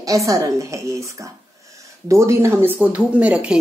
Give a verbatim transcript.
ऐसा रंग है ये इसका। दो दिन हम इसको धूप में रखेंगे।